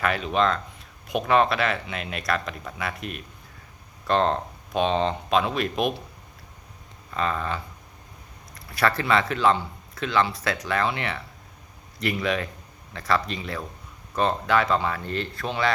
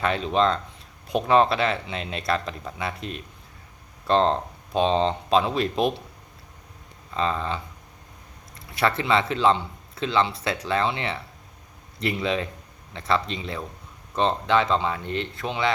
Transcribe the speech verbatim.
ใช้หรือว่าพกนอกก็ได้ในในการปฏิบัติหน้าที่ก็พอเป่านกหวีดปุ๊บชักขึ้นมาขึ้นลำขึ้นลำเสร็จแล้วเนี่ยยิงเลยนะครับยิงเร็วก็ได้ประมาณนี้ช่วงแรก